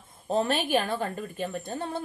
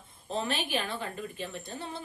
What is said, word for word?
ഒമേഗയാണോ കണ്ടുപിടിക്കാൻ പറ്റുക നമ്മൾ